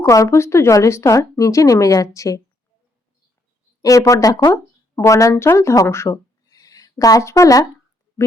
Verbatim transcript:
গর্ভস্থ জলের স্তর নিচে নেমে যাচ্ছে। এরপর দেখো বনাঞ্চল ধ্বংস। গাছপালা